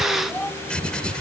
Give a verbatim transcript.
(no speech)